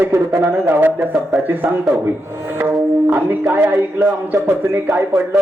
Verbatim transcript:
कीर्तनानं गावातल्या सप्ताची सांगता होईल. आम्ही काय ऐकलं, आमच्या पत्नी काय पडलं